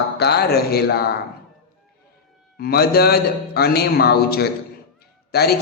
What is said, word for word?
પાકા રહેલા. મદદ અને માવજત. તારીખ